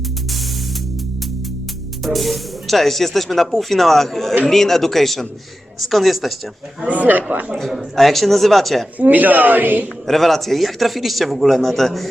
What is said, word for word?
Cześć, jesteśmy na półfinałach Lean Education. Skąd jesteście? Z Nakła. A jak się nazywacie? Midori. Rewelacje. Jak trafiliście w ogóle na te